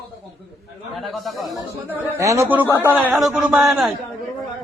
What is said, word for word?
এনো কোনো কথা নাই, এনো কোনো মায়া নাই।